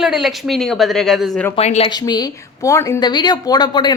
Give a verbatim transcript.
லக்ஷ்மி நீங்கள் பார்த்துருக்காது zero point Lakshmi போ இந்த வீடியோ போட போட